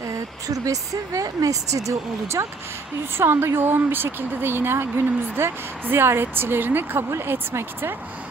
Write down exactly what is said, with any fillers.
e, türbesi ve mescidi olacak. Şu anda yoğun bir şekilde de yine günümüzde ziyaretçilerini kabul etmekte.